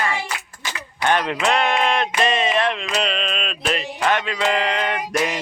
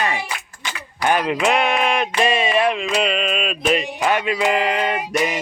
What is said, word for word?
Happy birthday, happy birthday, happy birthday.